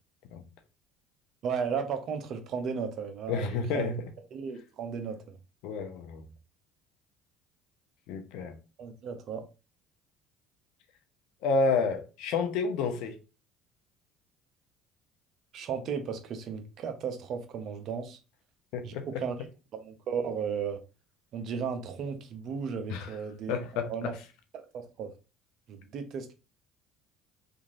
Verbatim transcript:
Donc, Ouais, là, par contre, je prends des notes. Ouais. Là, j'écris mon ouais, cahier et je prends des notes. ouais, ouais. Super. Ok, à toi. Euh, chanter ou danser? Chanter, parce que c'est une catastrophe comment je danse. J'ai aucun rythme dans mon corps. Euh, on dirait un tronc qui bouge avec euh, des... Vraiment, catastrophe. Je déteste.